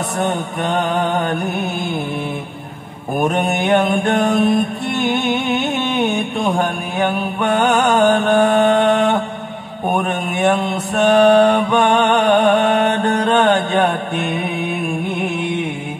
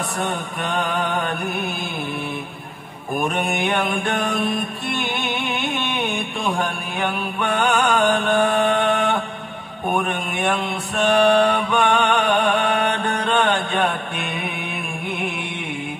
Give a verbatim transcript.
sekali orang yang dengki Tuhan yang bala, orang yang sabar derajat tinggi